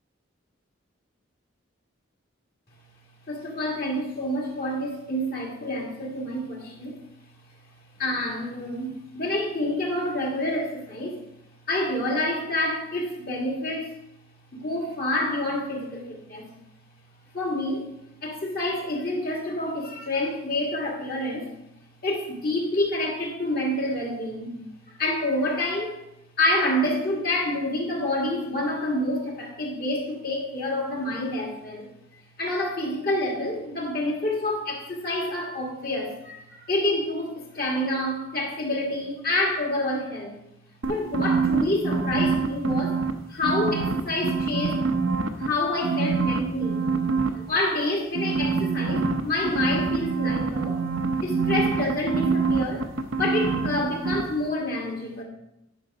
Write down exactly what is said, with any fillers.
First of all, thank you so much for this insightful answer to my question. And when I think about regular exercise, I realize that its benefits go far beyond physical fitness. For me, exercise isn't just about strength, weight, or appearance, it's deeply connected to mental well being. And over time, I have understood that moving the body is one of the most effective ways to take care of the mind as well. And on a physical level, the benefits of exercise are obvious. It improves stamina, flexibility, and overall health. But what truly surprised me was how exercise changed how I felt mentally. On days when I exercise, my mind feels lighter, stress doesn't disappear, but it uh, becomes more manageable.